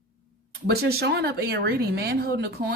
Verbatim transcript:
But you're showing up in your reading, man holding a coin.